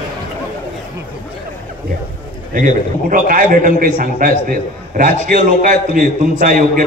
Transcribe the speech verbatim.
काय भेटन काही सांगताय ते राजकीय लोक आहेत तुम्ही तुमचा योग्य